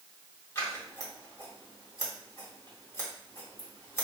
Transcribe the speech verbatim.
(no speech)